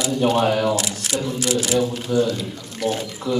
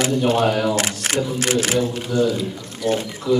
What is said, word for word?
하는 영화예요. 시대분들, 배우분들, 뭐 그